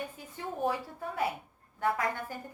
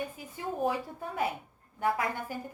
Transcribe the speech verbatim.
exercício oito também, da página cento e